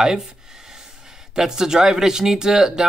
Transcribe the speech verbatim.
That's the driver that you need to download.